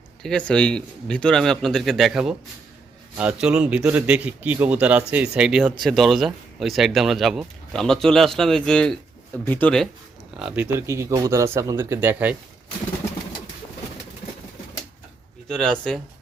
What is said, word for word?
ঠিক আছে, ওই ভিতর আমি আপনাদেরকে দেখাবো। আর চলুন ভিতরে দেখি কি কবুতর আছে। এই সাইডে হচ্ছে দরজা, ওই সাইড দিয়ে আমরা যাব। তো আমরা চলে আসলাম এই যে ভিতরে, ভিতরে কি কি কবুতর আছে আপনাদেরকে দেখাই। ভিতরে আছে